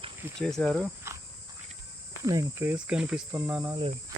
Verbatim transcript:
ఇచ్చేశారు. నేను ఫేస్ కనిపిస్తున్నానా లేదు.